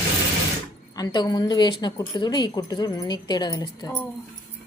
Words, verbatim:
అంతకు ముందు వేసిన కుట్టుదుడు ఈ కుట్టుదుడు నీకు తేడా తెలుస్తుంది.